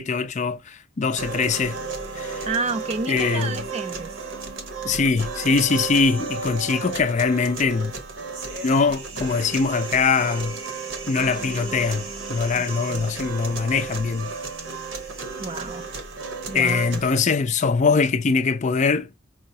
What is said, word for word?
ocho, doce, trece. Ah, ok, niños y Eh, adolescentes. sí, sí, sí, sí. Y con chicos que realmente no, como decimos acá, no la pilotean, no la, no, no se- no manejan bien. Wow, Eh, wow. entonces sos vos el que tiene que poder